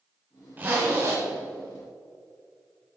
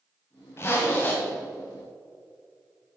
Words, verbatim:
(no speech)